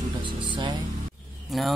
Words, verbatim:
sudah selesai. Nah,